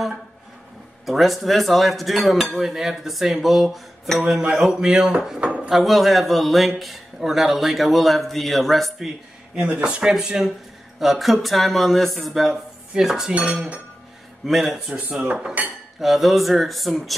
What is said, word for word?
The rest of this, all I have to do, I'm going to go ahead and add to the same bowl, throw in my oatmeal. I will have a link, or not a link, I will have the uh, recipe in the description. Uh, cook time on this is about fifteen minutes or so. Uh, those are some